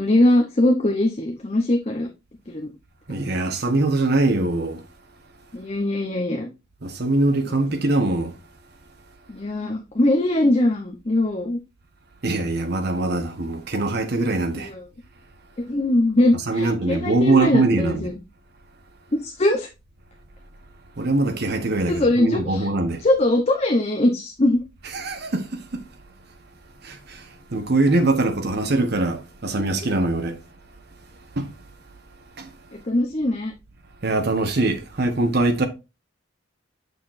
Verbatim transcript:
ノリがすごくいいし楽しいからできるの。いや、浅見ほどじゃないよ。いやいやいやいや、浅見ノリ完璧だもん。いや、コメディアンじゃんよ。いやいや、まだまだもう毛の生えたぐらいなんで。浅見なんてね、ボーボーなコメディアンなんで。俺はまだ毛生えたぐらいだけど、ボーボーなんで。ちょっと乙女にでもこういうね、バカなこと話せるから浅見は好きなのよ俺。楽しいね。いや、楽しい。はい、本当会いたい。